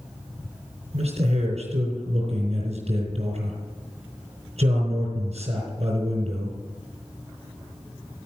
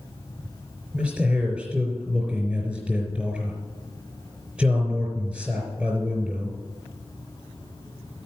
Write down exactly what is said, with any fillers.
Mister Hare stood looking at his dead daughter. John Norton sat by the window.